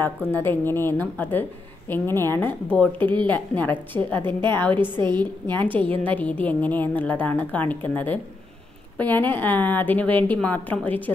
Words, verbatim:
ഉണ്ടാക്കുന്നത് എങ്ങനെയെന്നും അത് എങ്ങനെയാണ് ബോട്ടിലിൽ നിറച്ച് അതിൻ്റെ ആ ഒരു സെയിൽ ഞാൻ ചെയ്യുന്ന രീതി എങ്ങനെയെന്നുള്ളതാണ് കാണിക്കുന്നത്. അപ്പോൾ ഞാൻ അതിനു വേണ്ടി മാത്രം ഒരു